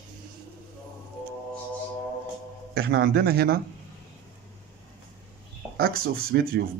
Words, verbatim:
احنا عندنا هنا اكس اوف سيمتري اوف